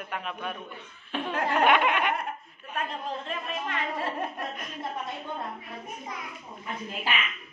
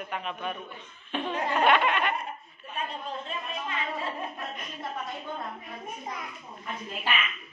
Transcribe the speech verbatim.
Tetangga baru. Tetangga baru preman. Berarti tidak pakai orang. Berarti tidak. Kasih mereka.